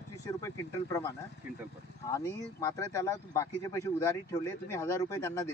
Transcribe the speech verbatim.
तीसशे रुपये क्विंटल प्रमाणे क्विंटल आणि मात्र त्याला बाकीचे पैसे उधारी ठेवले तुम्ही हजार रुपये त्यांना